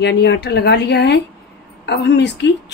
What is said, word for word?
यानी आटा लगा लिया है। अब हम इसकी